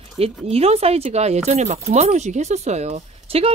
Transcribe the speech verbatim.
이런 사이즈가 예전에 막 구만 원씩 했었어요. 제가